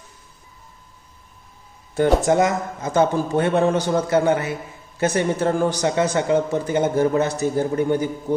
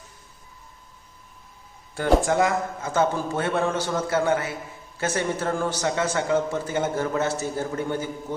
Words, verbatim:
तर चला आता आपण पोहे बनवायला सुरुवात करणार आहे. कसे मित्रांनो, सकाळ सकाळ प्रत्येकाला गडबड असते. गडबडीमध्ये